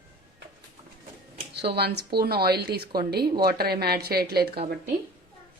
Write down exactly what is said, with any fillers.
So one spoon oil తీసుకోండి, water ఏం add చేయట్లేదు కాబట్టి.